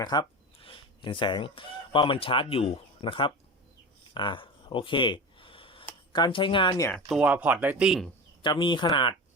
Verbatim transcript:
นะครับเห็นแสงว่ามันชาร์จอยู่นะครับอ่าโอเคการใช้งานเนี่ยตัวพอร์ตไลท์ติ้งจะมีขนาด